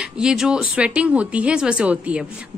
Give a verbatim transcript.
ये जो स्वेटिंग होती है इस वजह से होती है।